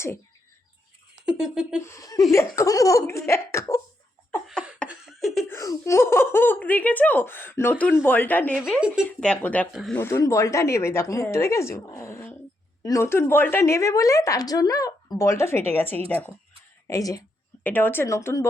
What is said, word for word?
দেখো মুখ, দেখো মুখ দেখেছো? নতুন বলটা নেবে, দেখো দেখো নতুন বলটা নেবে, দেখো মুখটা দেখেছো? নতুন বলটা নেবে বলে তার জন্য বলটা ফেটে গেছে। এই দেখো, এই যে এটা হচ্ছে নতুন বল।